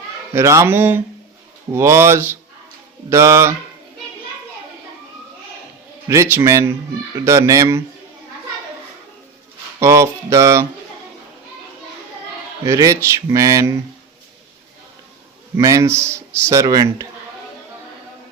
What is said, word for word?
Ramu was the rich man, the name of the rich man, man's servant.